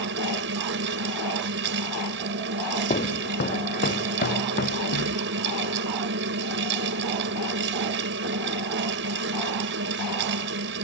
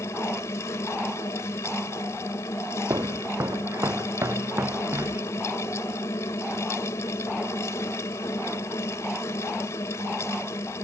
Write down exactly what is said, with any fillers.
(no speech)